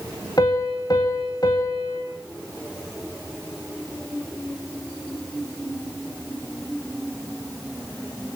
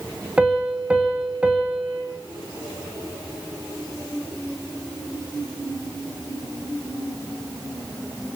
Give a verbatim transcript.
(no speech)